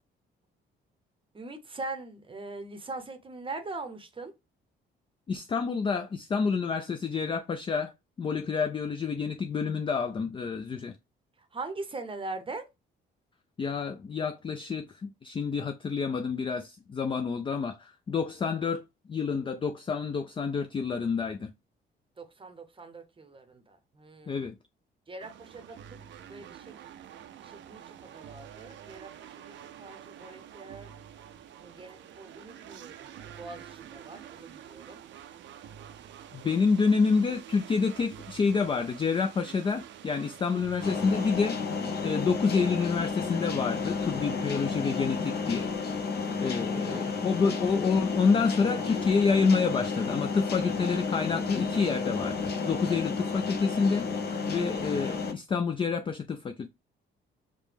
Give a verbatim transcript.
Ümit, sen e, lisans eğitimini nerede almıştın? İstanbul'da İstanbul Üniversitesi Cerrahpaşa Moleküler Biyoloji ve Genetik bölümünde aldım e, Zühre. Hangi senelerde? Ya yaklaşık şimdi hatırlayamadım, biraz zaman oldu ama doksan dört yılında, doksan doksan dört yıllarındaydı. doksan doksan dört yıllarında. Hmm. Evet. Cerrahpaşa'da tıp ve diş, diş hekimi çıkmadı vardı. Cerrahpaşa'daki sadece moleküler e, genetik olduğunu bilmiyordum. Boğaziçi'nde var, onu biliyorum. Benim dönemimde Türkiye'de tek şeyde vardı. Cerrahpaşa'da, yani İstanbul Üniversitesi'nde, bir de e, dokuz Eylül Üniversitesi'nde vardı. Tıbbi Biyoloji ve Genetik diye. E, o, bö- o, o- ondan sonra Türkiye'ye yayılmaya başladı. Ama tıp fakülteleri kaynaklı iki yerde vardı. dokuz Eylül Tıp Fakültesi'nde ve e, İstanbul Cerrahpaşa Tıp Fakültesi.